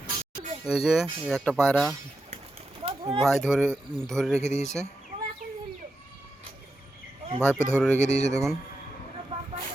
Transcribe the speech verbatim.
এই যে একটা পায়রা ভাই ধরে ধরে রেখে দিয়েছে, ভাইপে ধরে রেখে দিয়েছে দেখুন।